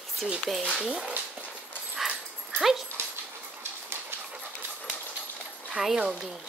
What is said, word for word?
Sweet baby. Hi. Hi, Obi.